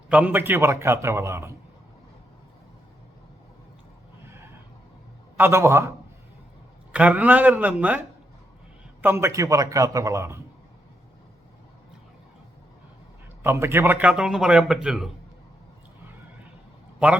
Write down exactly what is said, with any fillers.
തന്തയ്ക്ക് പറക്കാത്തവളാണ്. അഥവാ കരുണാകരൻ എന്ന് തന്തയ്ക്ക് പറക്കാത്തവളാണ്. തന്തയ്ക്ക് പറക്കാത്തവളെന്ന് പറയാൻ പറ്റില്ലല്ലോ. പറ